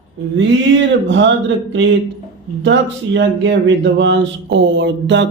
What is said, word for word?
वीरभद्र कृत दक्ष यज्ञ विध्वंस और दक्ष